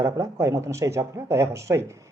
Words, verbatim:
আপনারা কয় মতন সেই ঝগড়া দয়া হস্যই